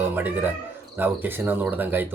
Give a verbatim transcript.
ಮಾಡಿದ್ದೀರಾ ನಾವು ಕೆಶಿನ ನೋಡ್ದಂಗೆ ಆಯಿತು.